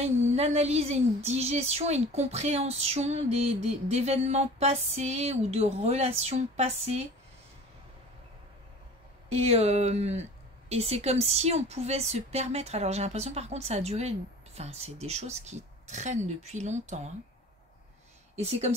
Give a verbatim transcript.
une analyse et une digestion et une compréhension des, des, d'événements passés ou de relations passées. Et, euh, et c'est comme si on pouvait se permettre... Alors j'ai l'impression par contre ça a duré... Enfin c'est des choses qui traînent depuis longtemps. Hein. Et c'est comme